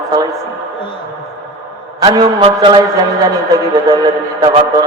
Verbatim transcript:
চালাইছি, আমি উম্মত চালাইছি, আমি জানি এটা কি বেজাল জিনিসটা পারতো না।